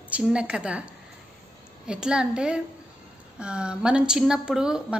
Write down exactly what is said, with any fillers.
చిన్న కథ. ఎట్లా అంటే మనం చిన్నప్పుడు మన